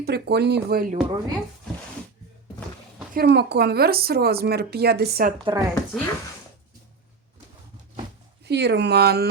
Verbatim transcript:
Прикольні велюрові. Фірма Converse, розмір п'ятдесят три. Фірма